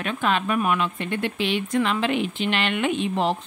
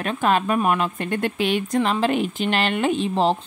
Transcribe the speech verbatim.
Carbon monoxide. ఇది page number eighty నైన్లో ఈ బాక్స్